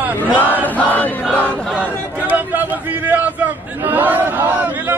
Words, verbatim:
Imran Khan, Imran Khan, Wazir Azam.